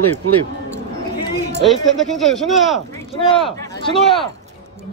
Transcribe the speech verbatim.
플립 플립. 에이스 텐데 킹즈 신호야 신호야 신호야.